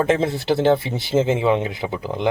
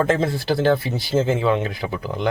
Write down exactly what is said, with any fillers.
Entertainment സിസ്റ്റത്തിൻ്റെ ആ finishing ഒക്കെ എനിക്ക് ഭയങ്കര ഇഷ്ടപ്പെട്ടു. നല്ല